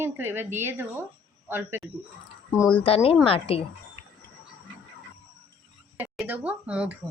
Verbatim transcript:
কিন্তু এবার দিয়ে দেবো অল্প মুলতানি মাটি, দিয়ে দেবো মধু।